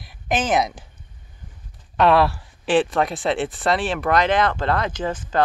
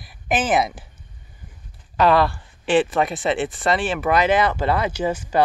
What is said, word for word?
And uh, it's, like I said, it's sunny and bright out, but I just felt